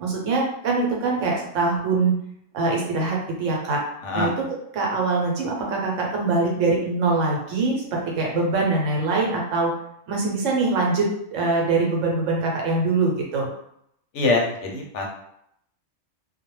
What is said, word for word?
Maksudnya kan itu kan kayak setahun, eee, istirahat gitu ya, Kak. Nah Heeh. itu ketika awal nge-gym apakah Kakak kembali dari nol lagi seperti kayak beban dan lain-lain atau masih bisa nih lanjut, eee, dari beban-beban Kakak yang dulu gitu? Iya, jadi pas